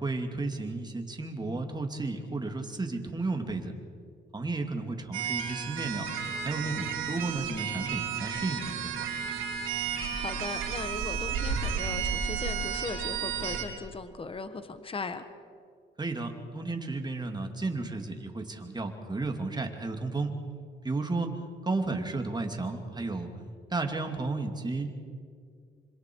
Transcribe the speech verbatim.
会推行一些轻薄、透气或者说四季通用的被子。行业也可能会尝试一些新面料，还有那些多功能型的产品来适应这个变化。好的，那如果冬天很热，城市建筑设计会不会更注重隔热和防晒啊？可以的，冬天持续变热呢，建筑设计也会强调隔热、防晒还有通风，比如说高反射的外墙，还有大遮阳棚以及